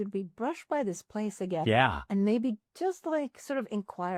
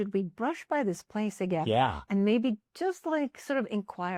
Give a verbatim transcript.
Should we brush by this place again? Yeah. And maybe just like sort of inquire